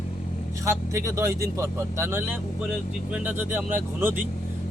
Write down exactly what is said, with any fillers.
সাত থেকে দশ দিন পর পর, তা নাহলে উপরের ট্রিটমেন্টটা যদি আমরা ঘন দিই